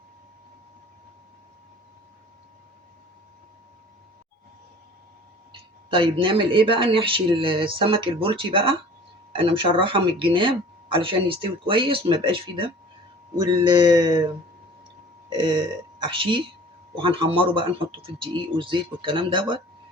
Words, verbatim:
طيب نعمل ايه بقى؟ نحشي السمك البلطي بقى. انا مشرحه من الجناب علشان يستوي كويس وما يبقاش فيه ده، وال احشيه وهنحمره بقى، نحطه في الدقيق والزيت والكلام دوت